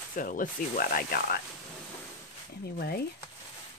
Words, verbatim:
So let's see what I got. Anyway,